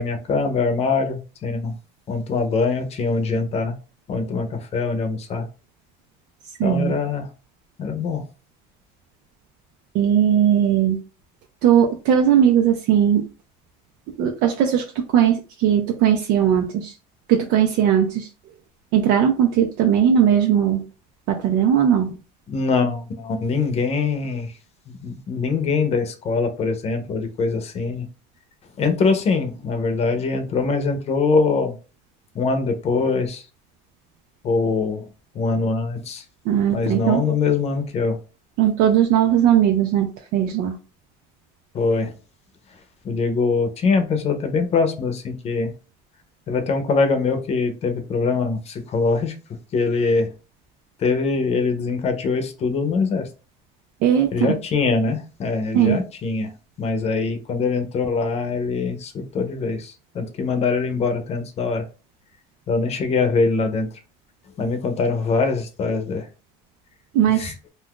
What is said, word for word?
minha cama, meu armário, tinha onde tomar banho, tinha onde jantar, onde tomar café, onde almoçar. Então Sim. era, era bom. E tu, teus amigos, assim, as pessoas que tu conhe, que tu conheciam antes, que tu conhecia antes, entraram contigo também no mesmo batalhão ou não? Não, não, ninguém, ninguém da escola, por exemplo, de coisa assim. Entrou sim, na verdade entrou, mas entrou um ano depois, ou um ano antes, Ah, tá. mas não no Então, mesmo ano que eu. foram todos novos amigos, né, que tu fez lá. Foi. Eu digo, tinha pessoas até bem próximas, assim, que teve até um colega meu que teve problema psicológico, que ele teve, ele desencadeou isso tudo no exército. Ele Eita, já tinha, né? É, ele já sim. tinha. Mas aí, quando ele entrou lá, ele surtou de vez. Tanto que mandaram ele embora até antes da hora. Eu nem cheguei a ver ele lá dentro. Mas me contaram várias histórias dele. Mas